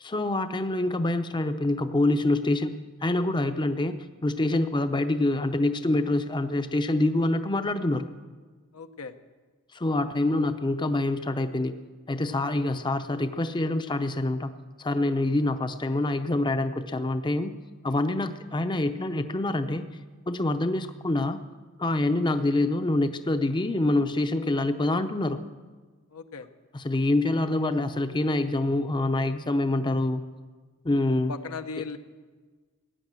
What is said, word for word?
So, ఆ టైంలో ఇంకా భయం స్టార్ట్ అయిపోయింది. ఇంకా పోలీసులు స్టేషన్ ఆయన గూడా ఎట్లంటే, "నువ్వు స్టేషన్‌కి పద బయటికి అంటే నెక్స్ట్ మెట్రో అంటే స్టేషన్ దిగు" అన్నట్టు మాట్లాడుతున్నారు. ఓకే. సో, ఆ టైంలో నాకింకా భయం స్టార్ట్ అయిపోయింది. అయితే సార్ ఇగ సార్ సార్ రిక్వెస్ట్ చేయడం స్టార్ట్ చేశాననమాట. "సార్ నేను ఇది నా ఫస్ట్ టైము. నా ఎగ్జామ్ రాయడానికొచ్చాను." అంటే అవన్నీ నాకు తె ఆయన ఎట్లా ఎట్లున్నారంటే కొంచెం అర్థం చేసుకోకుండా, "ఆ! అయన్నీ నాకు తెలీదు. నువ్వు నెక్స్ట్‌లో దిగి మనం స్టేషన్‌కెళ్ళాలి పదా" అంటున్నారు. ఓకే. అసలు ఏం చేయాలో అర్థం కావట్లే. అసలకి నా ఎగ్జాము ఆహ్, నా ఎగ్జామ్ ఏమంటారు హ్మ్. పక్కన అది